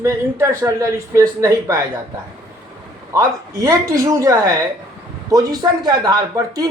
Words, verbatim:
में intercellular space नहीं पाया जाता है। अब ये टिश्यू जो है पोजीशन के आधार पर तीन